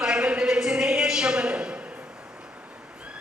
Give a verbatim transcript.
Bible ਦੇ ਵਿੱਚ ਨਹੀਂ ਹੈ ਸ਼ਬਦ